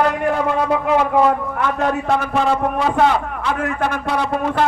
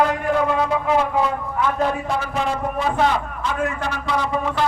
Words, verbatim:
Inilah malam kawan-kawan, ada di tangan para penguasa, ada di tangan para pengusaha.